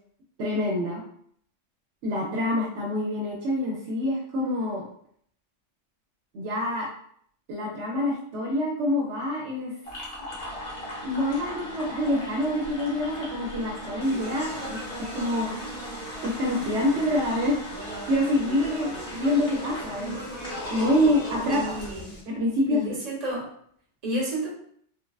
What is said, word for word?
tremenda. La trama está muy bien hecha y en sí es como ya la trama, la historia, cómo va, es no es algo tan lejano de que yo creo que como que la sola idea es, es como escalofriante, pero a la vez quiero seguir viendo qué pasa, es muy atrapa, de principio a Y yo fin. siento, y yo siento